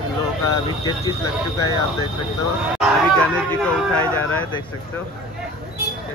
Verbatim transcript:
हम लोगों का अभी चीज लग चुका है, आप देख सकते हो। अभी गणेश जी को उठाया जा रहा है, देख सकते हो।